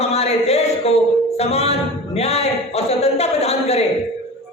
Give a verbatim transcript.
हमारे देश को समान न्याय और स्वतंत्रता प्रदान करे।